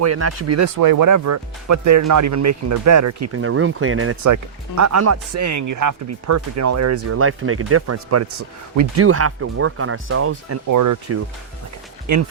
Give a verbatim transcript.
way and that should be this way, whatever, but they're not even making their bed or keeping their room clean. And it's like, mm-hmm. I, I'm not saying you have to be perfect in all areas of your life to make a difference, but it's we do have to work on ourselves in order to like influence